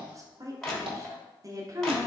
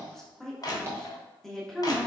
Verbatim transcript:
It's quite funny. They had come up